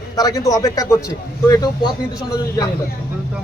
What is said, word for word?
তারা কিন্তু অপেক্ষা করছে। তো একটু পথ নির্দেশনা যদি জানিয়ে দেন।